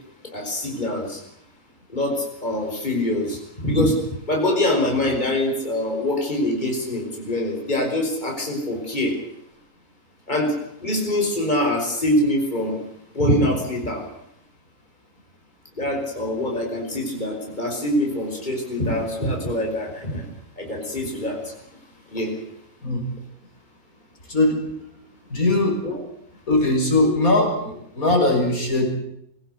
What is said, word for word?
as signals, not uh, failures. Because my body and my mind aren't uh, working against me, to be honest. They are just asking for care. And listening sooner has saved me from burning out later. That's uh, what I can say to that. That saved me from stress later. So that's all I can, I can, I can say to that. Yeah. Mm. So, do you, okay, so now, now that you shared